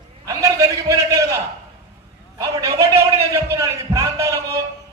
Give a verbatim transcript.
అందరూ జరిగిపోయినట్టే కదా. కాబట్టి ఒకటి ఒకటి నేను చెప్తున్నాను, ఇది ప్రాంతాలకు